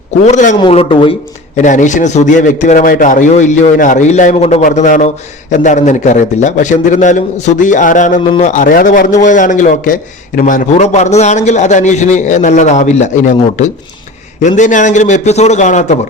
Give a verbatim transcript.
കൂടുതൽ അങ്ങ് മുകളിലോട്ട് പോയി. എന്നെ അനീഷിന് ശ്രുതിയെ വ്യക്തിപരമായിട്ട് അറിയോ ഇല്ലയോ എന്നെ അറിയില്ലായ്മ കൊണ്ട് പറഞ്ഞതാണോ എന്താണെന്ന് എനിക്കറിയത്തില്ല. പക്ഷെ എന്നിരുന്നാലും ശ്രുതി ആരാണെന്നൊന്നും അറിയാതെ പറഞ്ഞു പോയതാണെങ്കിൽ ഓക്കെ. ഇനി മനഃപൂർവ്വം പറഞ്ഞതാണെങ്കിൽ അത് അനീഷിന് നല്ലതാവില്ല ഇനി അങ്ങോട്ട്. എന്ത് തന്നെയാണെങ്കിലും എപ്പിസോഡ് കാണാത്തവർ